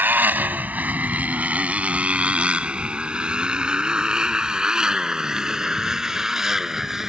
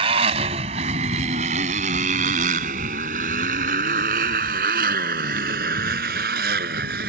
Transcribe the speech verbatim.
(no speech)